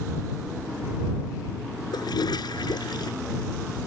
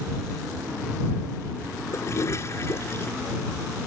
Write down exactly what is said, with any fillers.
(no speech)